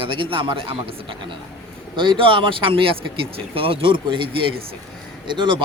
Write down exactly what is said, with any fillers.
কিন্তু আমার আমার কাছে টাকা নেয় না। তো এটাও আমার সামনেই আজকে কিনছে, তো জোর করে দিয়ে গেছে। এটা হলো